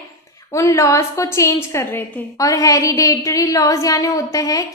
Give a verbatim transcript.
उन लॉज को चेंज कर रहे थे। और हेरिडेटरी लॉज यानी होता है